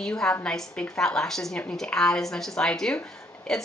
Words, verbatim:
you have nice big fat lashes, you don't need to add as much as I do. It's